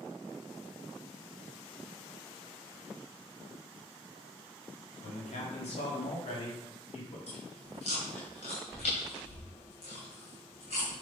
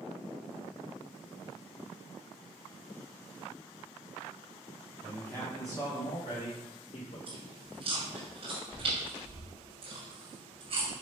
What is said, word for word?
And when Captain saw them already, he put